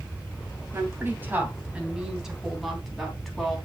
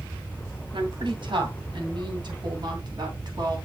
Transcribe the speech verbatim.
I'm pretty tough and need to hold on to that twelve